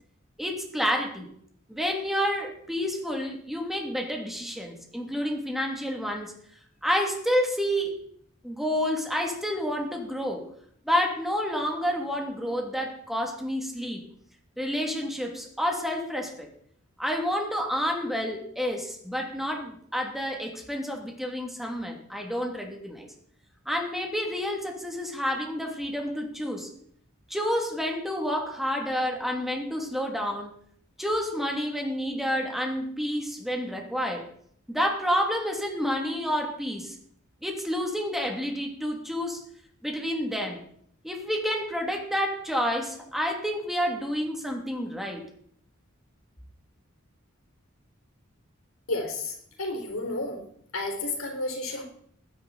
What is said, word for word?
It's clarity. When you're peaceful, you make better decisions, including financial ones. I still see goals, I still want to grow, but no longer want growth that cost me sleep, relationships, or self respect. I want to earn well, yes, but not at the expense of becoming someone I don't recognize. And maybe real success is having the freedom to choose. Choose when to work harder and when to slow down. Choose money when needed and peace when required. The problem isn't money or peace, it's losing the ability to choose between them. If we can protect that choice, I think we are doing something right. Yes, and you know, as this conversation